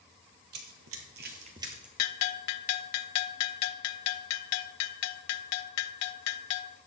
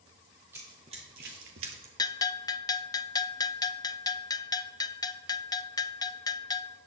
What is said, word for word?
(no speech)